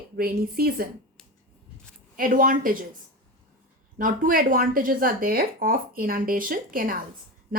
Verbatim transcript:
rainy season. Advantages. Now two advantages are there of inundation canals.